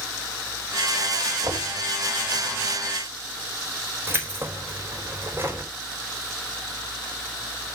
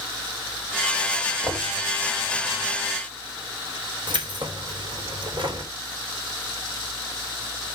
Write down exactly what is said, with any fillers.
(no speech)